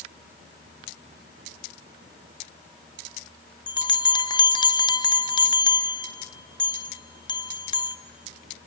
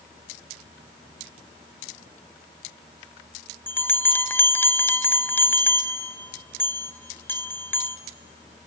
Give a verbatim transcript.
(no speech)